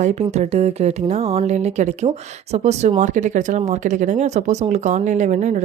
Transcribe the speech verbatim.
Piping thread கேட்டிங்கன்னா ஆன்லைன்லேயே கிடைக்கும். சப்போஸ் மார்க்கெட்லேயே கிடைச்சாலும் மார்க்கெட்லேயே கிடைக்கும். சப்போஸ் உங்களுக்கு ஆன்லைனில் வேணும் என்னோட